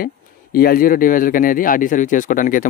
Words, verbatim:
ఈ L zero డివైజర్కి అనేది RD service చేసుకోవడానికి అయితే